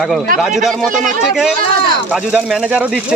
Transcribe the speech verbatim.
দেখো রাজুদার মতন হচ্ছে কে, রাজুদার ম্যানেজারও দিচ্ছে।